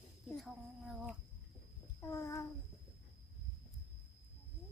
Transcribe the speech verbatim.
ที่ท้องเรา